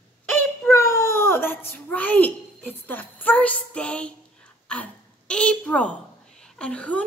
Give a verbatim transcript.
April! That's right. It's the first day of April. And who